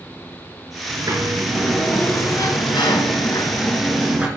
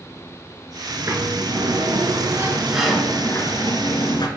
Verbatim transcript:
(no speech)